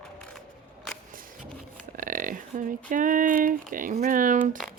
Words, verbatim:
So there we go, going round.